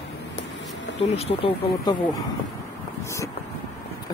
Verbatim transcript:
То ли что-то около того.